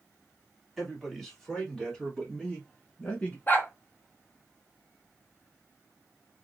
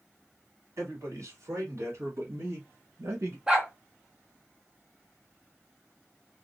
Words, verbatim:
Everybody's frightened at her but me, and I begin